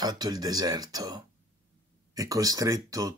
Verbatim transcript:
fatto il deserto e costretto